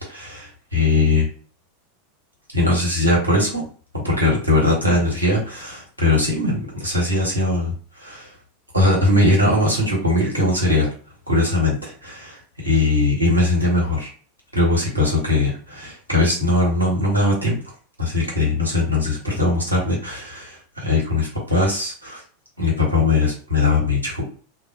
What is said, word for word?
Y, y no sé si sea por eso o porque de verdad te da energía, pero sí, me, o sea, sí ha sido, o sea, me llenaba más un chocomil que un cereal, curiosamente, y, y me sentía mejor. Luego sí pasó que, que a veces no, no, no me daba tiempo, así que no sé, nos despertábamos tarde ahí con mis papás. Mi papá me, me daba mi, choco-